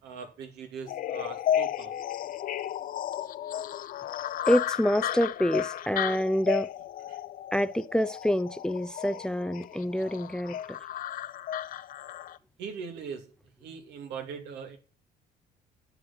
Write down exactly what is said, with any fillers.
uh, prejudice are so powerful. Its masterpiece, and uh, Atticus Finch is such an enduring character. He really is. He embodied uh, it